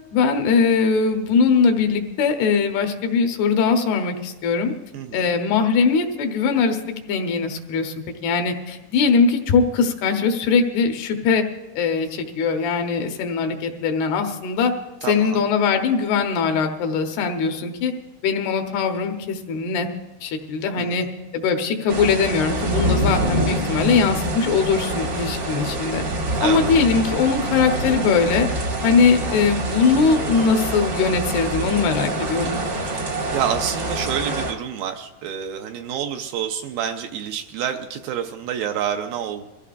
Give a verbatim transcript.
Ben, eee, bununla birlikte, eee, başka bir soru daha sormak istiyorum. Hı hı. Eee, mahremiyet ve güven arasındaki dengeyi nasıl kuruyorsun peki? Yani, diyelim ki çok kıskanç ve sürekli şüphe, eee, çekiyor, yani, senin hareketlerinden. Aslında senin de Tamam. ona verdiğin güvenle alakalı. Sen diyorsun ki, "Benim ona tavrım kesin, net bir şekilde, Hı hani, hı. eee, böyle bir şeyi kabul edemiyorum." ki bunu da zaten büyük ihtimalle yansıtmış olursun ilişkinin içinde. Ama Evet. diyelim ki onun karakteri böyle. Hani, eee, bunu nasıl yönetirdin, onu merak ediyorum. Ya, aslında şöyle bir durum var. Eee, hani, ne olursa olsun bence ilişkiler iki tarafın da yararına ol